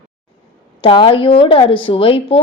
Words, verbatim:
தாயோடு அறு சுவை போ